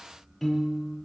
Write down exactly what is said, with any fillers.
(no speech)